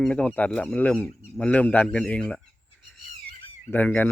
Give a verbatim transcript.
ไม่ต้องตัดละมันเริ่มมันเริ่มดันกันเองละดันกัน